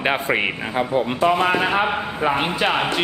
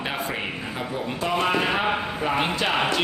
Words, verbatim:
ดาฟรีดนะครับผมต่อมานะครับหลังจาก